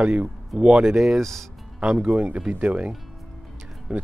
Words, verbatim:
tell you what it is I'm going to be doing. I'm going to